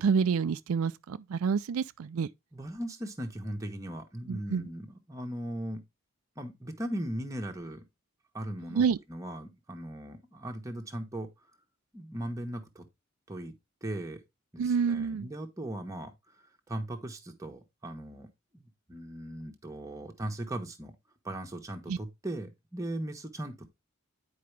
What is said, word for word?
食べるようにしてますか？バランスですかね？バランスですね、基本的には。ううんうん。ん、あの、ま、ビタミン、ミネラルあるものっはい。ていうのは、あの、ある程度ちゃんとまんべんなく摂っといてでうすね。ん。で、あとは、まあ、タンパク質と、あの、うんと、炭水化物のバランスをちゃんとえ。取って、で、水をちゃんと